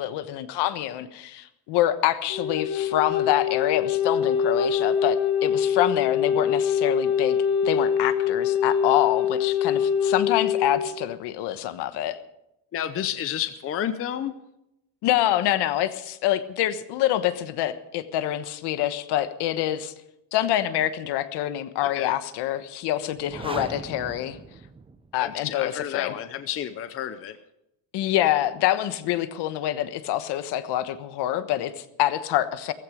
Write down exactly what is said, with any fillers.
that live in a commune were actually from that area. It was filmed in Croatia, but it was from there, and they weren't necessarily big. They weren't actors at all, which kind of sometimes adds to the realism of it. Now, this is this a foreign film? No, no, no. It's like there's little bits of it that it that are in Swedish, but it is done by an American director named Ari Okay. Aster. He also did Hereditary um, I've, and se- I've Birds heard of that Afraid. one. I haven't seen it, but I've heard of it. Yeah, that one's really cool in the way that it's also a psychological horror, but it's at its heart a